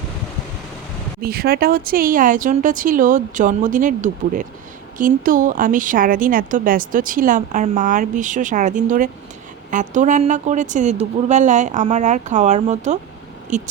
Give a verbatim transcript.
বিষয়টা হচ্ছে এই আয়োজনটা ছিল জন্মদিনের দুপুরের, কিন্তু আমি সারাদিন এত ব্যস্ত ছিলাম আর মা আর বিশ্ব সারাদিন ধরে এত রান্না করেছে যে দুপুরবেলায় আমার আর খাওয়ার মতো